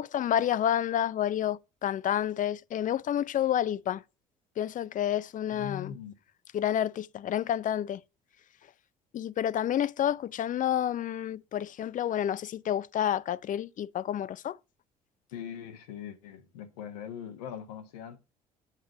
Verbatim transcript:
gustan varias bandas, varios cantantes. Eh, me gusta mucho Dua Lipa. Pienso que es una Mm. gran artista, gran cantante. Y pero también he estado escuchando, mm, por ejemplo, bueno, no sé si te gusta Catriel y Paco Moroso. Sí, sí, sí. Después del, bueno, los conocían